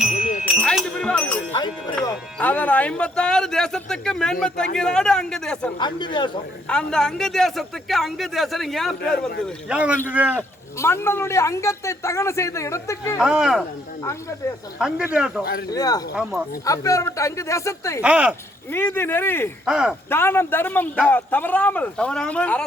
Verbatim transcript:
ஐந்து பிரிவார்கள். ஐந்து பிரிவார்கள். அதன் ஐம்பத்தாறு தேசத்துக்கு மேன்மை தங்கிய நாடு அங்க தேசம். அங்கு தேசம். அந்த அங்க தேசத்துக்கு அங்கு தேசம் ஏன் பேர் வந்தது? ஏன் வந்தது? மன்னனுடைய அங்கத்தை தகனம் செய்த இடத்துக்கு அங்க தேசம். அங்க தேசம். ஆமா. அப்பேற்பட்ட அங்க தேசத்தை நீதி நெறி தானம் தர்மம் தவறாமல் தவறாமல்